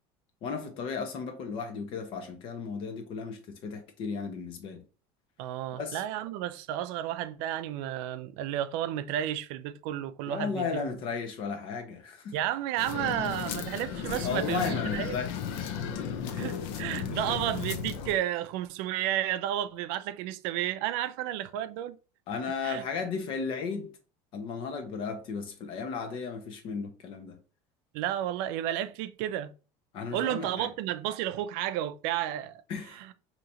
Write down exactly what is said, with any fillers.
وانا في الطبيعي اصلا باكل لوحدي وكده، فعشان كده المواضيع دي كلها مش بتتفتح كتير يعني بالنسبه لي. اه لا بس يا عم، بس اصغر واحد ده يعني ما- اللي يعتبر متريش في البيت كله، كل واحد والله لا بيشيل. متريش ولا حاجه. يا عم يا عم، ما تحلفش بس، ما والله ترميش ما العيب. متريش. ده قبض بيديك خمسمية، ده قبض بيبعت لك انستا بيه، انا عارف انا الاخوات دول. انا الحاجات دي في العيد اضمنها لك برقبتي، بس في الايام العاديه مفيش منه الكلام ده. لا والله، يبقى العيب فيك كده. انا مش قول له انت بعمل قبضت، حاجه. ما تبصي لاخوك حاجه وبتاع.